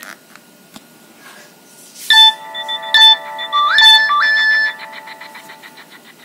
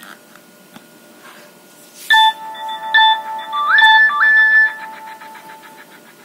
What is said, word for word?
(no speech)